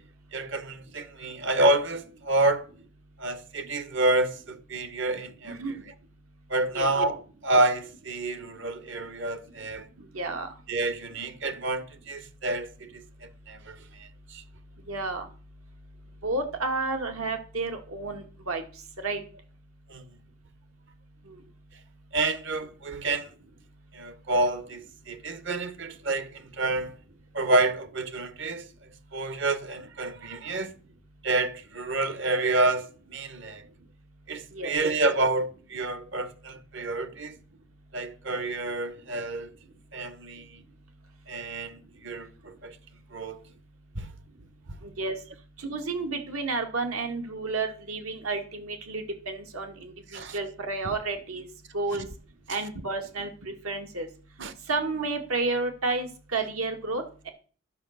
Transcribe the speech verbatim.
You're convincing me. I always thought uh, cities were superior in every way, but Yeah, now I see rural areas have yeah, their unique advantages that cities can never match. yeah. Both are have their own vibes, right? Mhm. Mm. And uh, we can you know, call these cities benefits like in turn provide opportunities, exposures, and convenience that rural areas may lack. It's really Yes. about your personal priorities like career, health, family, and your professional growth. Yes, choosing between urban and rural living ultimately depends on individual priorities, goals, and personal preferences. Some may prioritize career growth